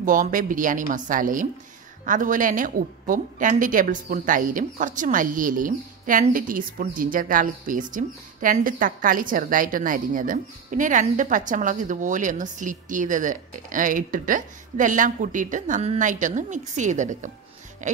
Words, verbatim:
ബോംബെ ബിരിയാണി മസാലയും അതുപോലെ തന്നെ ഉപ്പും രണ്ട് ടേബിൾ സ്പൂൺ തൈരും കുറച്ച് മല്ലിയിലയും രണ്ട് ടീസ്പൂൺ ജിഞ്ചർ ഗാർലിക് പേസ്റ്റും രണ്ട് തക്കാളി ചെറുതായിട്ടൊന്ന് അരിഞ്ഞതും പിന്നെ രണ്ട് പച്ചമുളക് ഇതുപോലെ ഒന്ന് സ്ലിറ്റ് ചെയ്തത് ഇട്ടിട്ട് ഇതെല്ലാം കൂട്ടിയിട്ട് നന്നായിട്ടൊന്ന് മിക്സ് ചെയ്തെടുക്കും.